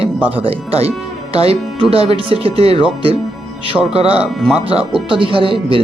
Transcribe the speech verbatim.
বাধা দেয়। তাই টাইপ টু ডায়াবেটিসের ক্ষেত্রে রক্তের শর্করা মাত্রা অত্যাধিক হারে বেড়ে